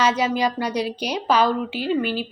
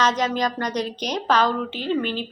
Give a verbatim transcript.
আজ আমি আপনাদেরকে পাউরুটির মিনি